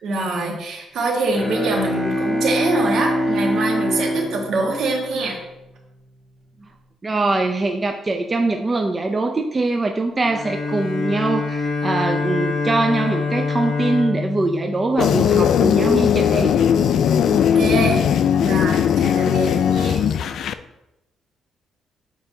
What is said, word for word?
Rồi, thôi thì bây giờ mình cũng trễ rồi á, ngày mai mình sẽ tiếp tục đố thêm nha. Rồi, hẹn gặp chị trong những lần giải đố tiếp theo và chúng ta sẽ cùng nhau à, cho nhau những cái thông tin để vừa giải đố và vừa học cùng nhau nha chị. Ok, rồi.